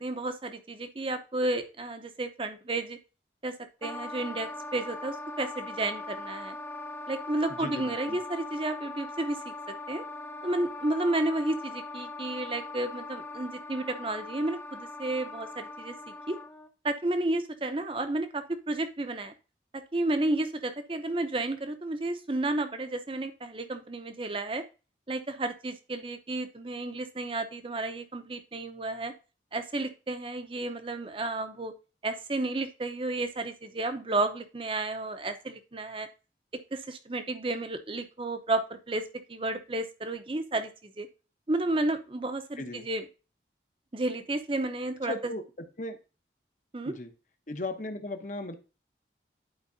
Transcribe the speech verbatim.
सकते हैं बहुत सारी चीज़ें कि आप अ, जैसे फ्रंट पेज कह सकते हैं, जो इंडेक्स पेज होता है उसको कैसे डिज़ाइन करना है। लाइक मतलब जी, कोडिंग वगैरह बिल्कुल। ये सारी चीज़ें आप यूट्यूब से भी सीख सकते हैं। तो मन मतलब मैंने वही चीज़ें की कि लाइक मतलब जितनी भी टेक्नोलॉजी है मैंने खुद से बहुत सारी चीज़ें सीखी, ताकि मैंने ये सोचा है ना और मैंने काफ़ी प्रोजेक्ट भी बनाए, ताकि मैंने ये सोचा था कि अगर मैं जॉइन करूँ तो मुझे सुनना ना पड़े जैसे मैंने पहली कंपनी में झेला है, लाइक हर चीज़ के लिए कि तुम्हें इंग्लिश नहीं आती, तुम्हारा ये कंप्लीट नहीं हुआ है, ऐसे लिखते हैं ये मतलब अ, वो ऐसे नहीं लिख रही हो ये सारी चीज़ें, आप ब्लॉग लिखने आए हो, ऐसे लिखना है, एक सिस्टमैटिक वे में ल लिखो, प्रॉपर प्लेस पे कीवर्ड प्लेस करो, ये सारी चीज़ें। मतलब मैंने बहुत सारी जी, जी। चीज़ें झेली थी इसलिए मैंने अच्छा, थोड़ा-सा तो सच में हुँ। जी, ये जो आपने मतलब अपना मत